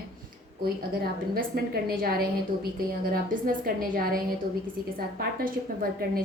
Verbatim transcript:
कोई अगर आप इन्वेस्टमेंट करने जा रहे हैं तो भी, कहीं अगर आप बिज़नेस करने जा रहे हैं तो भी, किसी के साथ पार्टनरशिप में वर्क करने